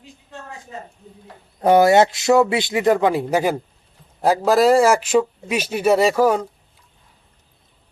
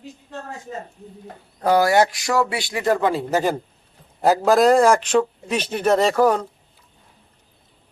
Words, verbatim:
একশো বিশ লিটার পানি দেখেন একবারে একশো বিশ লিটার। এখন